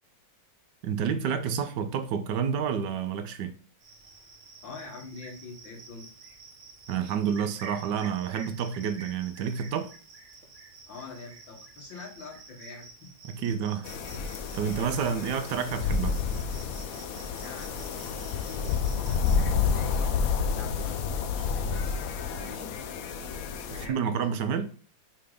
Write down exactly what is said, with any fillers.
انت ليك في الاكل صح والطبخ والكلام ده ولا مالكش فيه؟ اه يا عم، ليه؟ اكيد. انت ايه الدنيا؟ انا الحمد لله الصراحه، لا انا بحب الطبخ جدا. يعني انت ليك في الطبخ؟ اه انا ليا في الطبخ، بس الاكل اكتر يعني. اكيد اه. طب انت مثلا ايه اكتر اكله بتحبها؟ يعني الحاجات اللي هي ايه، بتاعت المكرونه بالبشاميل. ماشي. بتحب المكرونه بشاميل؟